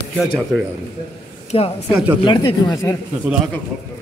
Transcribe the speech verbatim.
क्या चाहते हो यार? क्या क्या चाहते हो? लड़ते क्यों हैं सर? खुदा का खौफ